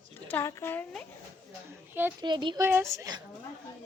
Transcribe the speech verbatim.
তাৰ কাৰণে ইয়াত ৰেডি হৈ আছে।